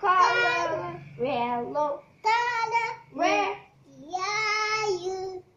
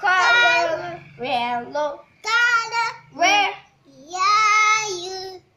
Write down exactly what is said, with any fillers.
color, yellow, color, red.